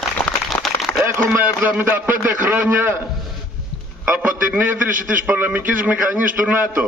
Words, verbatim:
Έχουμε εβδομήντα πέντε χρόνια από την ίδρυση της πολεμικής μηχανής του ΝΑΤΟ.